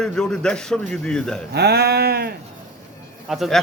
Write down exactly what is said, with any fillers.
ওটি দেড়শো বিঘি দিয়ে দেয়। হ্যাঁ আচ্ছা